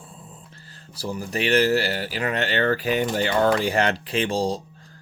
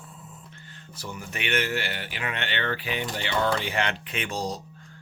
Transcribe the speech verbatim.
So when the data uh, internet era came, they already had cable